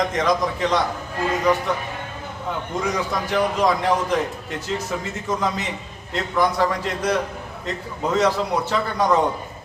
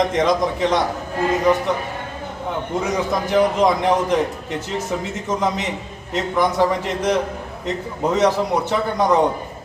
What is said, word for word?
तेरा तारखेला पूरग्रस्त पूरग्रस्तांच्यावर जो अन्याय होत आहे त्याची एक समिती करून आम्ही एक प्रांत साहेबांच्या इथं एक भव्य असा मोर्चा करणार आहोत।